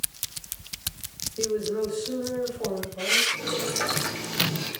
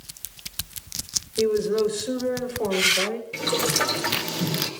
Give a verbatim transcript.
He was no sooner informed by